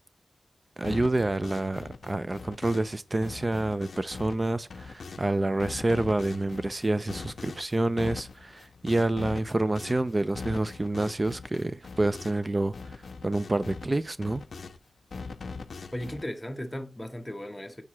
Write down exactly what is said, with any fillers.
ayude a la, a- al control de asistencia de personas, a la reserva de membresías y suscripciones y a la información de los mismos gimnasios que puedas tenerlo con un par de clics, ¿no? Oye, qué interesante, está bastante bueno eso.